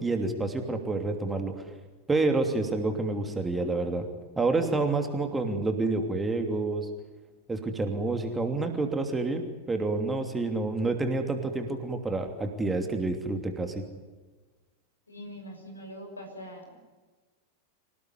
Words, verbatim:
y el espacio para poder retomarlo. Pero sí es algo que me gustaría, la verdad. Ahora he estado más como con los videojuegos, escuchar música, una que otra serie, pero no, sí, no, no he tenido tanto tiempo como para actividades que yo disfrute casi. Sí, me imagino, luego pasa,